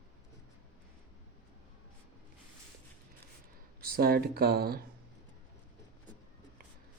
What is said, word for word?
Z का